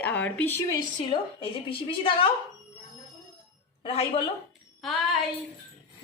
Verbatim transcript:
আর PCO এসেছিল, এই যে পিসি, পিসি দেখাও, হাই বলো, হাই।